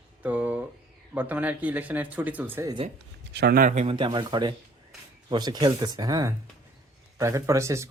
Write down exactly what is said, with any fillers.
তো বর্তমানে আর কি ইলেকশনের ছুটি চলছে, এই যে স্বর্ণা আর হৈমন্তী আমার ঘরে বসে খেলতেছে। হ্যাঁ, প্রাইভেট পড়া শেষ